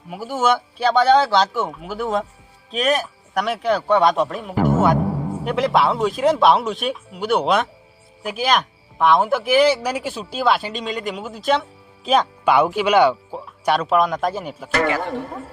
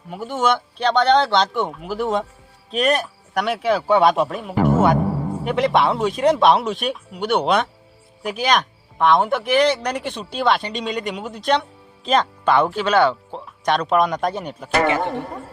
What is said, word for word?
મેં કીધું કે આ બાજુ આવે વાત કહું. મેં કીધું કે તમે કે કોઈ વાત વાપરી. મેં કીધું વાત એ પેલી પાઉન ડોસી રહે ને પાઉન ડોસી. મેં કીધું હા તે કે આ પાઉન તો કે એકદમ કે સુટ્ટી વાસંડી મેલી હતી. મેં કીધું ચમ ક્યાં પાઉ કે પેલા ચાર ઉપાડવા નતા જાય ને એટલે ક્યાં થતું